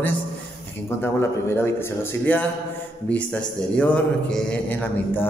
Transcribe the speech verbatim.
Aquí encontramos la primera habitación auxiliar, vista exterior, que en la mitad